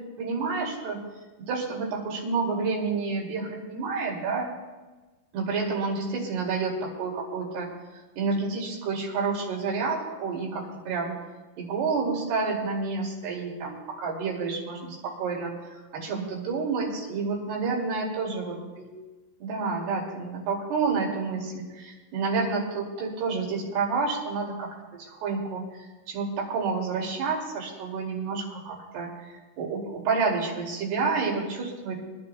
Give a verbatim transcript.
Понимая, что то, чтобы так уж много времени бег отнимает, да, но при этом он действительно дает такую какую-то энергетическую очень хорошую зарядку и как-то прям и голову ставит на место, и там пока бегаешь, можно спокойно о чем-то думать. И вот, наверное, тоже вот, да, да, ты натолкнула на эту мысль. И, наверное, тут ты тоже здесь права, что надо как-то потихоньку к чему-то такому возвращаться, чтобы немножко как-то упорядочивать себя и вот чувствовать